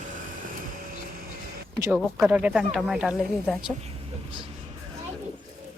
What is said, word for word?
જો વોકર વગે તને ટમેટા લઈ લીધા છે.